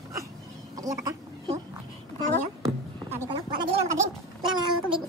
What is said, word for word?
At iya pa ka? Hmm? Sabi niyo? Sabi ko no? Wala din naman makadrink. Wala nga ang tubig.